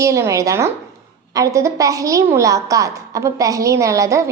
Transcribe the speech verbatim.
യിലും എഴുതണം. അടുത്തത് പെഹ്ലി മുലാഖാത്ത്. അപ്പോൾ പെഹ്ലി എന്നുള്ളത്